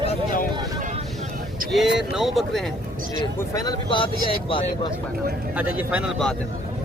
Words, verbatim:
ये नौ बकरे हैं, कोई फाइनल भी बात है या एक बात है? अच्छा ये फाइनल बात है।